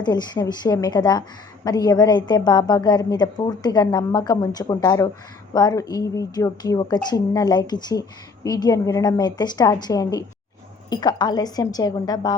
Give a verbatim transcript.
తెలిసిన విషయమే కదా. మరి ఎవరైతే బాబా గారి మీద పూర్తిగా నమ్మకం ఉంచుకుంటారో వారు ఈ వీడియోకి ఒక చిన్న లైక్ ఇచ్చి వీడియోని వినడం అయితే స్టార్ట్ చేయండి. ఇక ఆలస్యం చేయకుండా బాబా